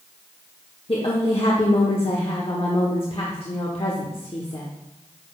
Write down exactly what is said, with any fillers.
"The only happy moments I have are my moments passed in your presence," he said.